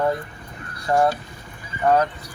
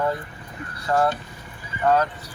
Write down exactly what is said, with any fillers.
ছয় সাত আট